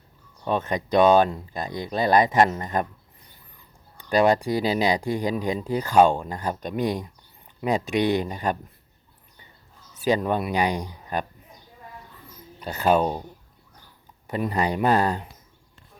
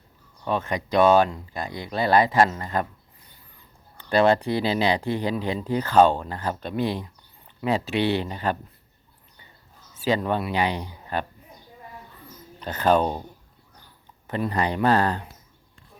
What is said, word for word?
ข้อขจรกับอีกหลายๆท่านนะครับแต่ว่าที่แน่ๆที่เห็นเห็นที่เข่านะครับก็มีแม่ตรีนะครับเสี้ยนวังใหญ่ครับกับเข่าเพิ่นหายมา